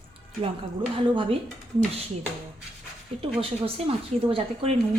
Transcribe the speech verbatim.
লঙ্কা গুঁড়ো ভালোভাবে মিশিয়ে দেবো, একটু ঘষে ঘষে মাখিয়ে দেবো যাতে করে নুন